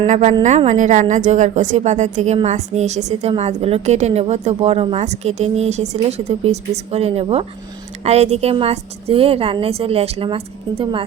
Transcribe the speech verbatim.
রান্না বান্না মানে রান্না জোগাড় করছি, বাজার থেকে মাছ নিয়ে এসেছি। তো মাছগুলো কেটে নেব। তো বড় মাছ কেটে নিয়ে এসেছিলে, শুধু পিস পিস করে নেব। আর এদিকে মাছ ধুয়ে রান্নায় চলে আসলাম। আজকে কিন্তু মাছ